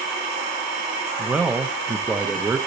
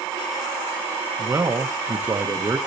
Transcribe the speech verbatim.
Well, replied Edward,